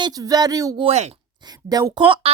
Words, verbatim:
it very well. They will call